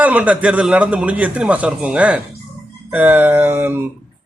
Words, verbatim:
நாடாளுமன்ற தேர்தல் நடந்து முடிஞ்சு எத்தனை மாதம் இருக்குங்க?